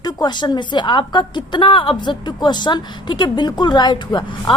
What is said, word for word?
Question में से आपका कितना ऑब्जेक्टिव क्वेश्चन ठीक है बिल्कुल राइट हुआ।